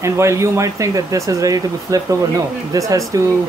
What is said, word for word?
And while you might think that this is ready to be flipped over, no, this has to